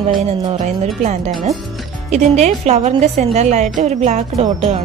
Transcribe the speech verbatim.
Wine എന്ന് പറയുന്ന ഒരു പ്ലാന്റ് ആണ്. ഇതിന്റെ ഫ്ലവറിന്റെ സെന്ററിലായിട്ട് ഒരു ബ്ലാക്ക് ഡോട്ട് കാണാം.